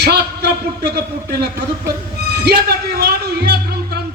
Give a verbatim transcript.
క్షాత్ర పుట్టుక పుట్టిన తదుపరి ఎదటి వాడు ఏ